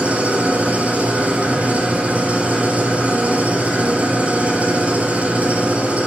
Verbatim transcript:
(no speech)